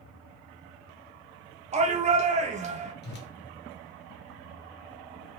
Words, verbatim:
Are you ready?